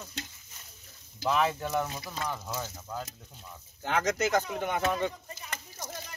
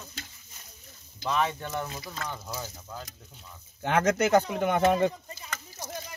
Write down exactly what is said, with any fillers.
by ডেলার মতো মাছ হয় না, বাই দিলে মাছ আগে থেকে কাজ করলে তো মাছ আমাকে